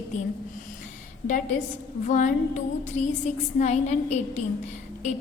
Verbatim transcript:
eighteen. That is one, two, three, six, nine and eighteen.